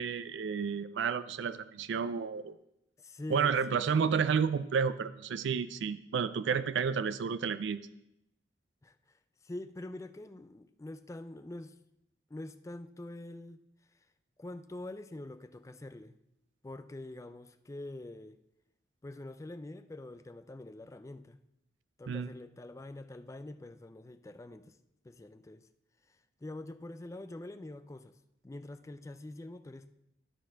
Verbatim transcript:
eh, malo, no sé, la transmisión o... Bueno, el Sí, reemplazo de sí. motor es algo complejo, pero no sé si, si, bueno, tú que eres mecánico tal vez seguro te le mides. Sí, pero mira que no es tan, no es, no es tanto el cuánto vale, sino lo que toca hacerle. Porque digamos que, pues uno se le mide, pero el tema también es la herramienta. Toca Mm. hacerle tal vaina, tal vaina, y pues eso necesita herramientas especiales. Entonces, digamos, yo por ese lado, yo me le mido a cosas. Mientras que el chasis y el motor es